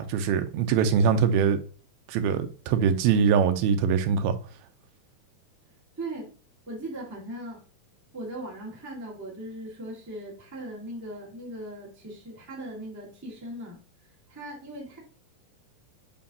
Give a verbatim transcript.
就是这个形象特别，这个特别记忆让我记忆特别深刻。对，我记得好像我在网上看到过，就是说是他的那个那个，其实他的那个替身嘛，他因为他